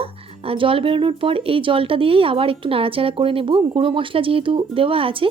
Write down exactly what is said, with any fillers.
জল বেরোনোর পর এই জলটা দিয়েই আবার একটু নাড়াচাড়া করে নেব। গুঁড়ো মশলা যেহেতু দেওয়া আছে